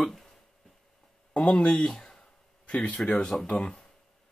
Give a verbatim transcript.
I'm on the previous videos that I've done